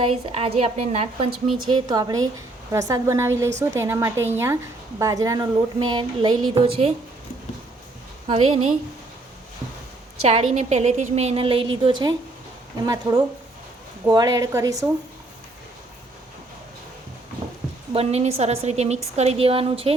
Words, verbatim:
Guys आज આપણે નાગપંચમી છે તો આપણે પ્રસાદ બનાવી લઈશું। તેના માટે અહીંયા બાજરાનો લોટ મેં લઈ લીધો છે। હવે એને ચાળીને પહેલેથી જ મેં એને લઈ લીધો છે। એમાં થોડો ગોળ એડ કરીશું। બંનેને સરસ રીતે મિક્સ કરી દેવાનું છે।